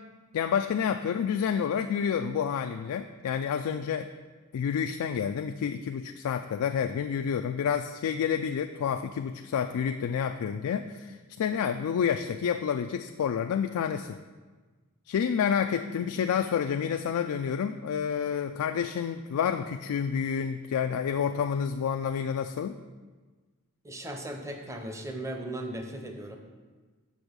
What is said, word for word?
Yani başka ne yapıyorum? Düzenli olarak yürüyorum bu halimle. Yani az önce yürüyüşten geldim. iki iki buçuk saat kadar her gün yürüyorum. Biraz şey gelebilir, tuhaf iki buçuk saat yürüyüp de ne yapıyorum diye. İşte ne bu yaştaki yapılabilecek sporlardan bir tanesi. Şeyi merak ettim, bir şey daha soracağım. Yine sana dönüyorum. Ee, kardeşin var mı? Küçüğün, büyüğün? Yani ev ortamınız bu anlamıyla nasıl? Şahsen tek kardeşim ve bundan nefret ediyorum.